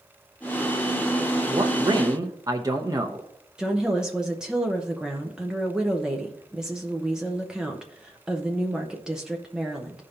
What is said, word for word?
What ring? I don't know. John Hillis was a tiller of the ground under a widow lady, Missus Louisa LeCount, of the Newmarket District, Maryland.